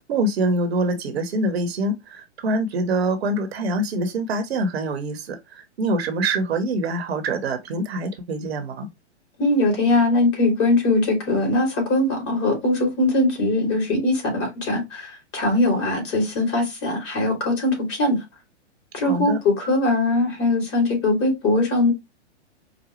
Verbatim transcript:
木星又多了几个新的卫星，突然觉得关注太阳系的新发现很有意思。你有什么适合业余爱好者的平台推荐吗？嗯，有的呀，那你可以关注这个 N A S A 官网和欧洲空间局，也就是 E S A 的网站，常有啊最新发现，还有高清图片呢。知乎、好的，骨科网啊，还有像这个微博上